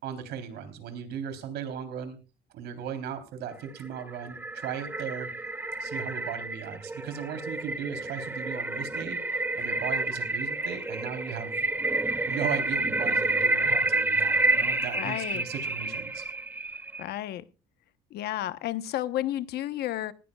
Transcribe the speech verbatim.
on the training runs. When you do your Sunday long run, when you're going out for that fifteen mile run, try it there, see how your body reacts. Because the worst thing you can do is try something new on race day, and your body disagrees with it, and now you have no idea what your body's going to do or how it's going to react. You know, that leads to those situations. Right. Yeah. And so when you do your